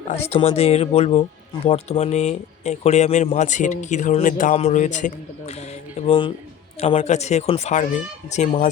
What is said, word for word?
আজ তোমাদের বলবো বর্তমানে অ্যাকোয়ারিয়ামের মাছের কী ধরনের দাম রয়েছে এবং আমার কাছে এখন ফার্মে যে মাছ